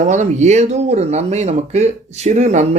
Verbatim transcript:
இந்த மாதம் ஏதோ ஒரு நன்மை நமக்கு சிறு நன்மை